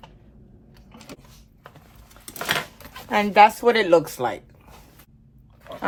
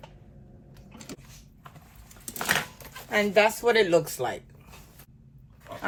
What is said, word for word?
And that's what it looks like.